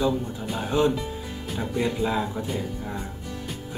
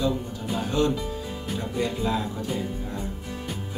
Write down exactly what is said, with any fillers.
công và thuận lợi hơn, đặc biệt là có thể à,